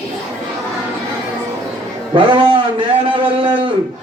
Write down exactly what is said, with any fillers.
பகவான் ஞானவல்லல்